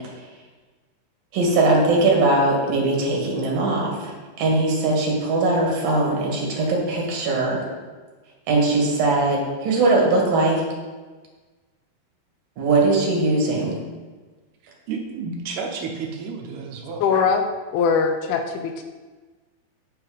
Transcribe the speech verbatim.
He said, I'm thinking about maybe taking them off. And he said she pulled out her phone and she took a picture and she said, here's what it looked like. What is she using? You, ChatGPT would do that as well. Sora or ChatGPT.